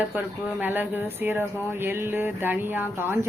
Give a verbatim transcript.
பருப்பு, மிளகு, சீரகம், எள்ளு, தனியா, காஞ்ச